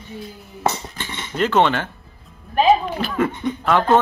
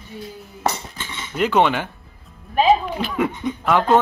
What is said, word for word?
जी। ये कौन है? मैं हूँ। आप कौन?